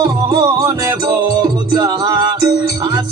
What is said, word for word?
মনে বোঝা